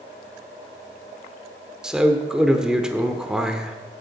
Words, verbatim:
So good of you to inquire.